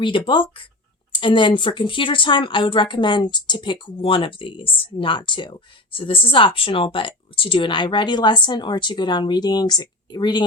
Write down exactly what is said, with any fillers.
read a book. And then for computer time, I would recommend to pick one of these, not two. So this is optional, but to do an iReady lesson or to go down reading, reading